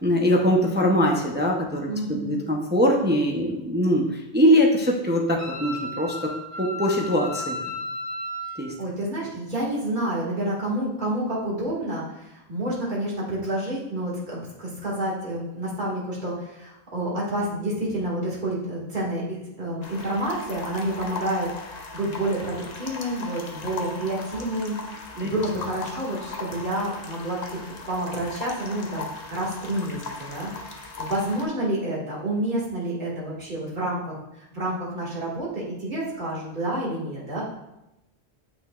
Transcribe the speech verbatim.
н и каком-то формате, да, который тебе Мгм. будет комфортнее. Ну, или это всё-таки вот так вот нужно просто по по ситуации Ой, действовать? ты знаешь, я не знаю, наверно, кому кому как удобно. Можно, конечно, предложить, но вот ска ска сказать, э, наставнику, что, о, от вас действительно вот исходит, э, ценная ис э, информация, она мне помогает быть более продуктивным, быть более креативным. И было бы хорошо, вот чтобы я могла к те к вам обращаться, ну, там, раз в три месяца, да. Возможно ли это, уместно ли это вообще вот в рамках в рамках нашей работы? И тебе скажут, да или нет, да?